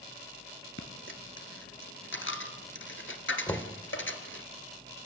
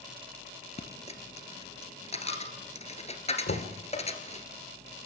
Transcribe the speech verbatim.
(no speech)